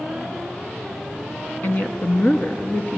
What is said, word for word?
And yet the murder repeats.